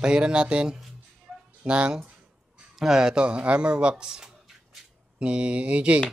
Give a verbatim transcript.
Pahiran natin ng uh, ito, armor wax ni A J.